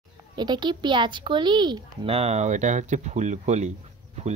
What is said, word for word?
এটা কি পেঁয়াজ কলি? না, এটা হচ্ছে ফুলকলি।